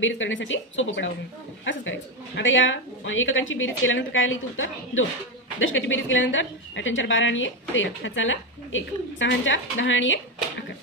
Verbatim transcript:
बेरीज करण्यासाठी सोपं पडावं म्हणून असंच करायचं। आता या एककांची बेरीज केल्यानंतर काय आली? इथं उत्तर दोन। दशकाची बेरीज केल्यानंतर अठ्ठ्याण्णव बारा आणि एक तेरा, हाताला एक, सहांच्या दहा आणि एक अकरा।